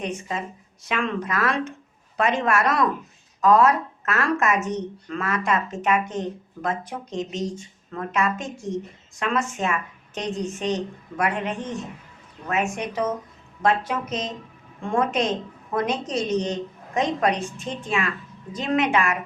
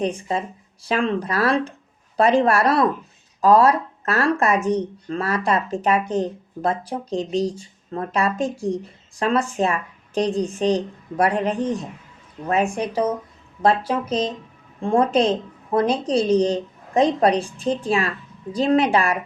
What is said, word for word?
विशेषकर संभ्रांत परिवारों और कामकाजी माता पिता के बच्चों के बीच मोटापे की समस्या तेजी से बढ़ रही है। वैसे तो बच्चों के मोटे होने के लिए कई परिस्थितियां जिम्मेदार